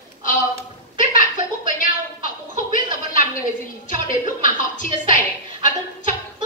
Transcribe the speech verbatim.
uh, kết bạn Facebook với nhau, họ cũng không biết là Vân làm nghề gì cho đến lúc mà họ chia sẻ. À, trong